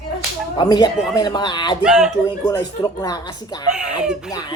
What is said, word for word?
Pamilya po kami ng mga adik. Yung chewing ko na stroke na kasi ka-adik na.